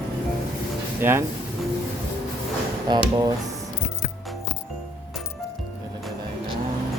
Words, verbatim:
Yan. Tapos, lalagay tayo ng